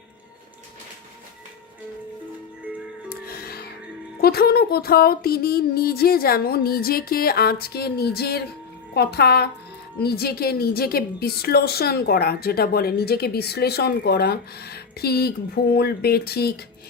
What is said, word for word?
কোথাও না কোথাও তিনি নিজে যেন নিজেকে আজকে নিজের কথা নিজেকে নিজেকে বিশ্লেষণ করা, যেটা বলে নিজেকে বিশ্লেষণ করা, ঠিক ভুল বেঠিক